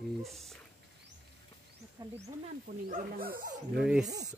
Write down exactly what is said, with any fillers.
is nakalibunan po ning ilang there is